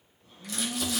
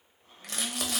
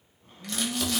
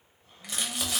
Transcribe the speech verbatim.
(no speech)